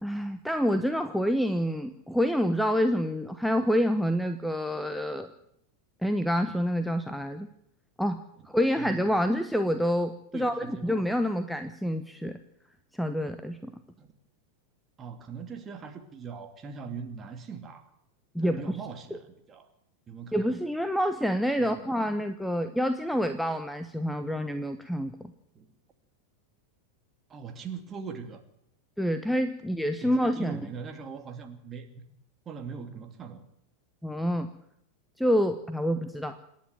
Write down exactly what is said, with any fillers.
唉，但我真的火影火影我不知道为什么，还有火影和那个，哎，你刚刚说那个叫啥来着？哦，火影、海贼王这些我都不知道为什么就没有那么感兴趣，相对来说。哦，可能这些还是比较偏向于男性吧，它比较也不冒险，是，比较有没有可能？也不是，因为冒险类的话，那个《妖精的尾巴》我蛮喜欢，我不知道你有没有看过。哦，我听说过这个，对，它也是挺挺冒险。挺有名的，但是我好像没后来没有怎么看过。嗯，就啊，我也不知道。